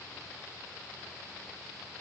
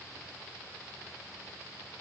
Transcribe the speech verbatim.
(no speech)